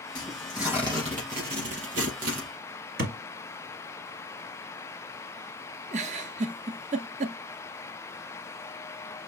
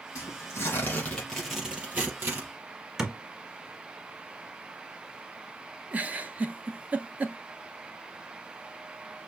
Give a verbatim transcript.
(no speech)